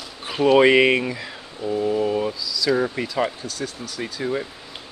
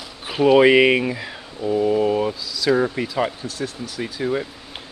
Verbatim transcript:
cloying or syrupy type consistency to it.